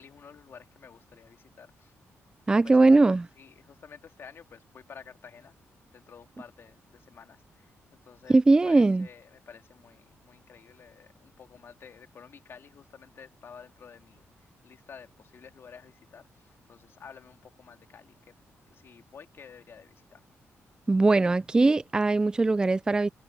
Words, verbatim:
es uno de los lugares que me gustaría visitar. Ah, qué Pues bueno. sí, justamente este año pues voy para Cartagena dentro de un par de, de semanas. Entonces Qué me bien. parece, me parece muy, muy increíble un poco más de, de Colombia y Cali justamente estaba dentro de mi lista de posibles lugares a visitar. Entonces háblame un poco más de Cali, que si voy, ¿qué debería de visitar? Bueno, aquí hay muchos lugares para visitar.